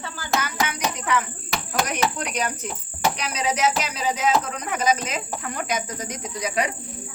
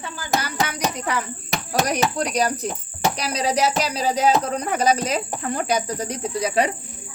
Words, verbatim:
समाधान थांब देते थांब. बघा ही पोरगी आमची कॅमेरा द्या कॅमेरा द्या करून भाग लागले. थांब मोठ्या आत्याचं देते तुझ्याकडे.